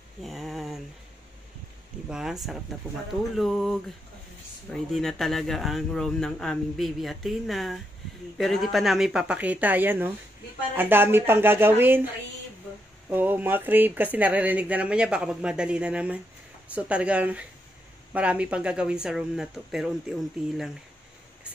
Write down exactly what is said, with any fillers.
Yan. Diba? Sarap na pumatulog. Ready na talaga ang room ng aming baby Athena. Pero di pa namin papakita. Yan, no? Ang dami pang gagawin. Oo, mga crib. Kasi naririnig na naman niya. Baka magmadali na naman. So, talagang marami pang gagawin sa room na to. Pero unti-unti lang.